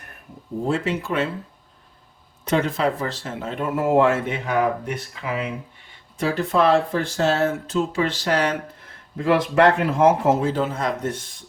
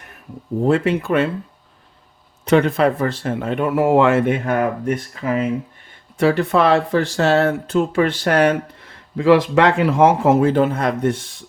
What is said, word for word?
whipping cream, thirty-five percent. I don't know why they have this kind, thirty-five percent, two percent, because back in Hong Kong we don't have this